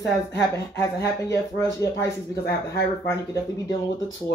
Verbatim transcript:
has happen, hasn't happened yet for us yet, Pisces, because I have the Hierophant. You could definitely be dealing with the Taurus.